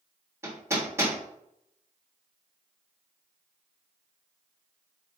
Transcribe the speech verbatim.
(no speech)